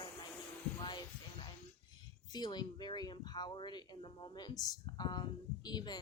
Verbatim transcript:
my new life, and I'm feeling very empowered in the moment. Um, even